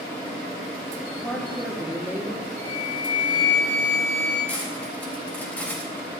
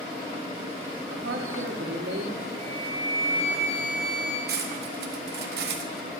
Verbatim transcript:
Hard to really